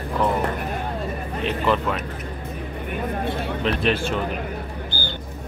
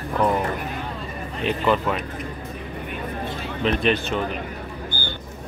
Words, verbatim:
और एक और पॉइंट ब्रजेश चौधरी।